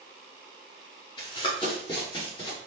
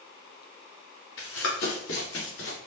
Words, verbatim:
(no speech)